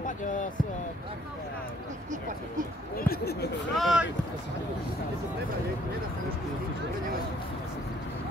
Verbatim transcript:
Pađa s...